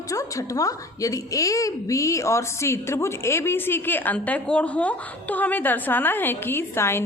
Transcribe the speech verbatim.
जो छठवां, यदि ए बी और सी त्रिभुज ए बी सी के अंतःकोण हो तो हमें दर्शाना है कि साइन